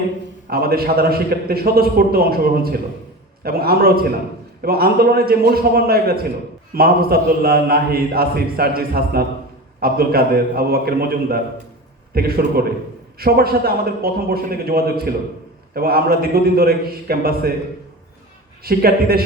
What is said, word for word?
আমাদের সাধারণ শিক্ষার্থীদের স্বতঃস্ফূর্ত অংশগ্রহণ ছিল এবং আমরাও ছিলাম। এবং আন্দোলনের যে মূল সমন্বয়করা ছিল মাহফুজ আবদুল্লাহ, নাহিদ, আসিফ, সার্জিস, হাসনাত, আব্দুল কাদের, আবু বকর মজুমদার থেকে শুরু করে সবার সাথে আমাদের প্রথম বর্ষ থেকে যোগাযোগ ছিল এবং আমরা দীর্ঘদিন ধরে ক্যাম্পাসে শিক্ষার্থীদের